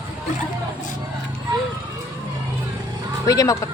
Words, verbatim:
Pwede magpa